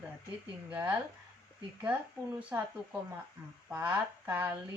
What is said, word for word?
Berarti tinggal tiga puluh satu koma empat kali